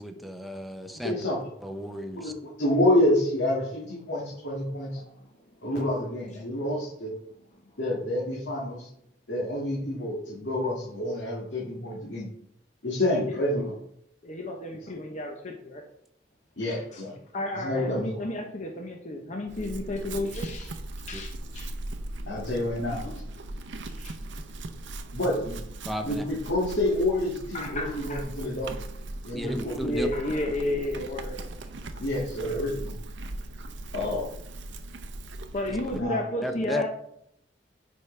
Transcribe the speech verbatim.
with the uh, San Francisco Warriors. With the Warriors, he averaged fifty points, twenty points throughout the game, and he lost the the, the N B A Finals. The M V P vote to Bill Russell, but only averaged thirty points a game. You're saying, yeah, yeah, he lost the M V P when he averaged fifty, right? Yeah. yeah. All right, all right. Let me let me ask you this. Let me ask you this. How many seasons you played for Golden State? I'll tell you right now. But Five the, the Golden State Warriors team really went for the double. Yeah, yeah, yeah, yeah, yeah, yeah. Yes, sir. Oh. But you would do that for Seattle.